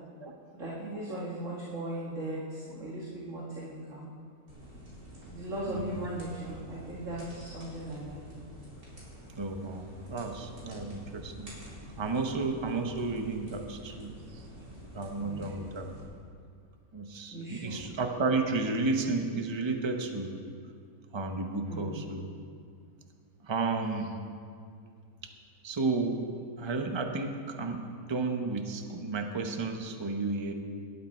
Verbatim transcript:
Like this one is much more in depth, a little bit more technical. The laws of human nature. I think that's something I like. Oh, wow. That's, that's interesting. I'm also I'm also reading that too. I'm not done with that. It's, it's actually true. It's related. It's related to um, the book also. Um. So I don't. I think I'm done with my questions for you here.